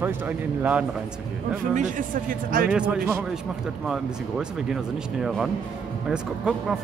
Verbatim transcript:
täuscht einen in den Laden reinzugehen. Und für mich das, ist das jetzt altmodisch. Ich mache ich mach das mal ein bisschen größer, wir gehen also nicht näher ran. Und jetzt guckt guck mal